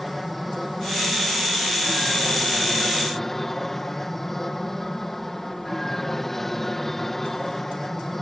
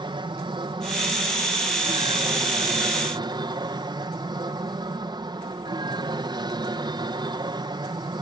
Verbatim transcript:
(no speech)